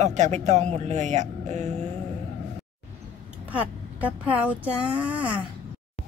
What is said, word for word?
ออกจากใบตองหมดเลยอ่ะเออผัดกะเพราจ้า